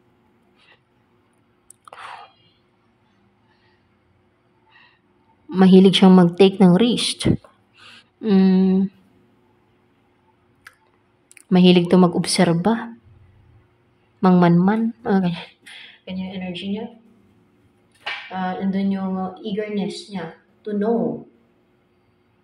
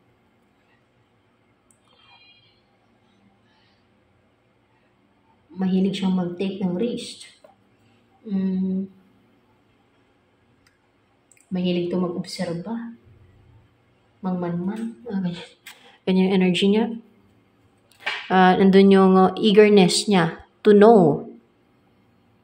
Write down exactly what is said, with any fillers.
Mahilig siyang mag-take ng risk. Mm, mahilig to mag-obserba. Mangmanman. Uh, ganyan. Ganyan yung energy niya. Uh, nandun yung uh, eagerness niya to know.